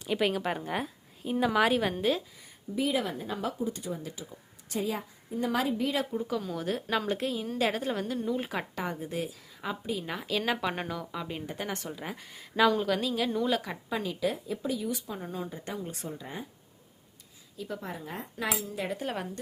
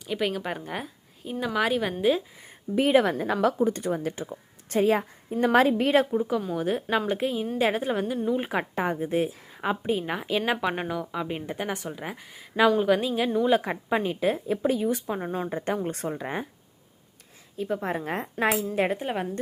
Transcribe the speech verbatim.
இப்போ இங்கே பாருங்கள், இந்த மாதிரி வந்து பீடை வந்து நம்ம கொடுத்துட்டு வந்துட்ருக்கோம் சரியா. இந்த மாதிரி பீடை கொடுக்கும் போது நம்மளுக்கு இந்த இடத்துல வந்து நூல் கட் ஆகுது அப்படின்னா என்ன பண்ணணும் அப்படின்றத நான் சொல்கிறேன். நான் உங்களுக்கு வந்து இங்கே நூலை கட் பண்ணிவிட்டு எப்படி யூஸ் பண்ணணுன்றத உங்களுக்கு சொல்கிறேன். இப்போ பாருங்கள், நான் இந்த இடத்துல வந்து